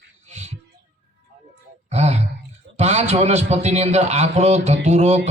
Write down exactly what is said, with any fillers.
હા, પાંચ વનસ્પતિની અંદર આંકડો, ધતુરો,